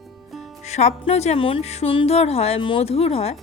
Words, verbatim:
স্বপ্ন যেমন সুন্দর হয়, মধুর হয়,